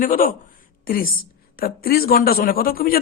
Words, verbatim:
কত তিরিশ, তা তিরিশ ঘন্টা সময় কত কমে